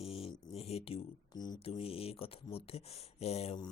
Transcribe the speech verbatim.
negative, তুমি এই কথার মধ্যে